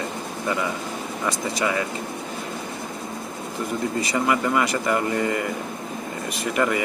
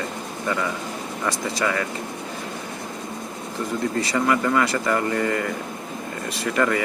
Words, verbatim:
তারা আসতে চায় আর কি। তো যদি ভিসার মাধ্যমে আসে তাহলে সেটা